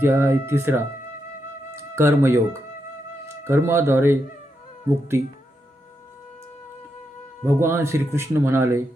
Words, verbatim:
त्या तिसरा कर्मयोग, कर्माद्वारे मुक्ती. भगवान श्रीकृष्ण म्हणाले,